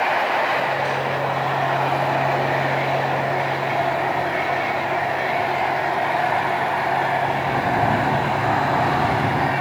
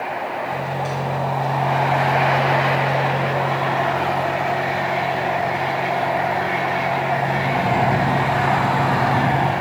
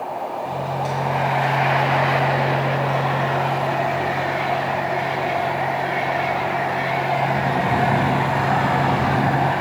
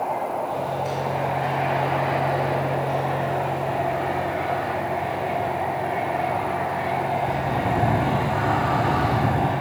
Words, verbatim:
(no speech)